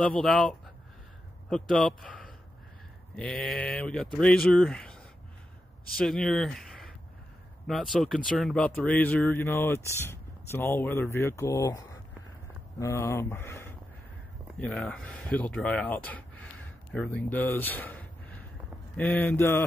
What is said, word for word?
leveled out, hooked up, and we got the RZR sitting here. Not so concerned about the RZR, you know, it's it's an all-weather vehicle. Um, you know, it'll dry out. Everything does. And uh,